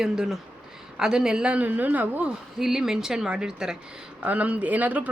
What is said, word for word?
ಒಂದು ಅದನ್ನೆಲ್ಲನೂ ನಾವು ಇಲ್ಲಿ ಮೆನ್ಷನ್ ಮಾಡಿರ್ತಾರೆ. ನಮ್ದು ಏನಾದರೂ